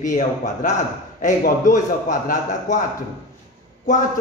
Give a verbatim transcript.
B ao quadrado é igual a dois ao quadrado dá quatro. quatro